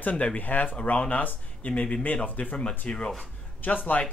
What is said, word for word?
that we have around us, it may be made of different materials. Just like